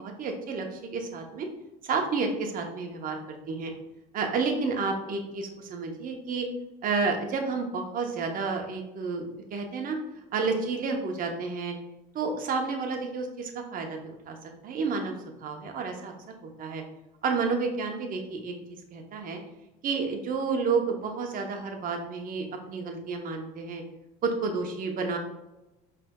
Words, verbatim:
बहुत ही अच्छे लक्ष्य के साथ में, साफ नियत के साथ में व्यवहार करती हैं। अ, लेकिन आप एक चीज़ को समझिए कि अ, जब हम बहुत ज़्यादा एक कहते हैं ना अ, लचीले हो जाते हैं, तो सामने वाला देखिए उस चीज़ का फ़ायदा भी उठा सकता है, ये मानव स्वभाव है और ऐसा अक्सर होता है। और मनोविज्ञान भी देखिए एक चीज़ कहता है कि जो लोग बहुत ज़्यादा हर बात में ही अपनी गलतियाँ मानते हैं, खुद को दोषी बना